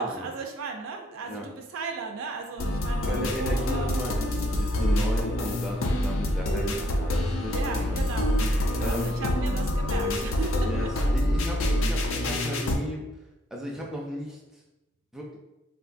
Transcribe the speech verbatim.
Also ich meine, ne? Also ja. Du bist Heiler, ne? Also ich meine... Meine Energie immer ist so neu und dann ist der Heiler. Ja, genau. Ähm, ich habe mir das gemerkt. Ja, ich habe ich hab, ich hab nie, also ich habe noch nicht wirklich